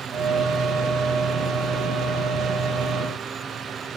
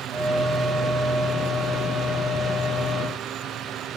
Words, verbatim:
(no speech)